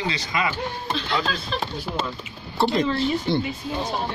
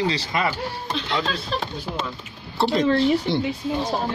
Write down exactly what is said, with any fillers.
This hot. I'll just this one. Kopi. Hmm.